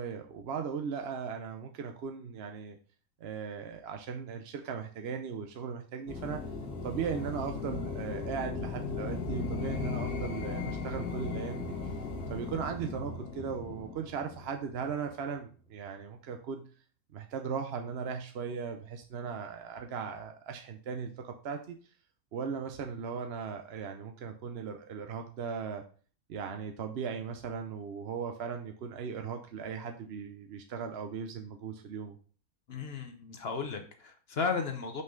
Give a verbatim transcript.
وباقعد أقول لأ، أنا ممكن أكون يعني آآ عشان الشركة محتاجاني والشغل محتاجني، فأنا طبيعي إن أنا أفضل آآ قاعد لحد الأوقات دي، طبيعي إن أنا أفضل باشتغل كل الأيام دي، فبيكون عندي تناقض كده وما باكونش عارف أحدد هل أنا فعلًا يعني ممكن أكون محتاج راحة إن أنا أريّح شوية بحيث إن أنا أرجع أشحن تاني الطاقة بتاعتي، والّا مثلًا اللي هو أنا يعني ممكن أكون الإر الإرهاق ده يعني طبيعي مثلًا، وهو فعلًا يكون أي إرهاق لأي حد بي بيشتغل أو بيبذل مجهود في اليوم. إمم، هاقول لك، فعلًا الموضوع